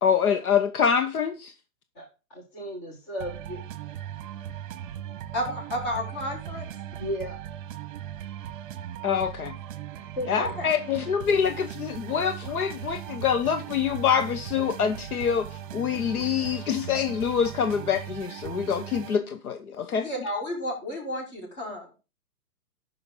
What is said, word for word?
Oh, at, at a conference? I seen the subject. Of, of our conference? Yeah. Oh, okay. All right. Well, you'll be looking for, we're, we're, we're going to look for you, Barbara Sue, until we leave Saint Louis coming back to Houston. We're going to keep looking for you, okay? You know, we want, we want you to come.